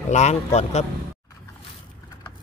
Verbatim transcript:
ล้างก่อนครับ